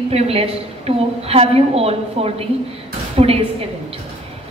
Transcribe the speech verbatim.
Privileged to have you all for the today's event.